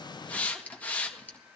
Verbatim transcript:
(no speech)